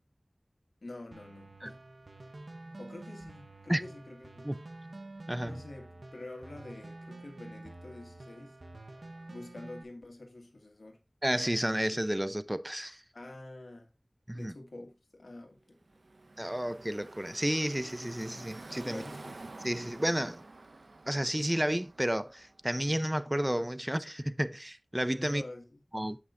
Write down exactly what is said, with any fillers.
No, no, no. O creo que sí, creo que sí, creo que sí. Ajá. No sé, pero habla de, creo que es Benedicto dieciséis, buscando a quién va a ser su sucesor. Ah, sí, son esos de los dos papas. Ah, de Ujú. two popes. Ah, ok. Oh, qué locura. Sí, sí, sí, sí, sí, sí, sí, sí, también. Sí, sí, sí. Bueno, o sea, sí, sí la vi, pero también ya no me acuerdo mucho. La vi también No, como